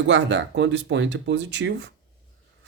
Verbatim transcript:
guardar quando o expoente é positivo,